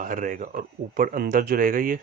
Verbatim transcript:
बाहर रहेगा और ऊपर अंदर जो रहेगा ये